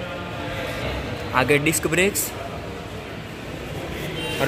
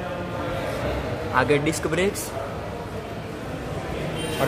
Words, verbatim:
आगे disc brakes